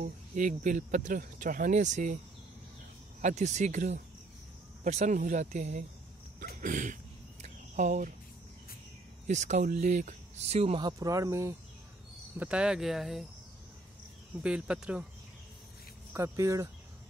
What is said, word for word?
एक बेलपत्र चढ़ाने से अतिशीघ्र प्रसन्न हो जाते हैं और इसका उल्लेख शिव महापुराण में बताया गया है। बेलपत्र का पेड़